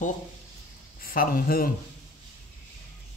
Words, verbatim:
thuốc phong hương.